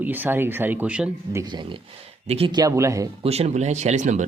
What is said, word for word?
ये सारे के सारे क्वेश्चन दिख जाएंगे। देखिए क्या बोला है, क्वेश्चन बोला है छियालीस नंबर,